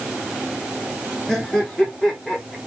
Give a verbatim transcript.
(no speech)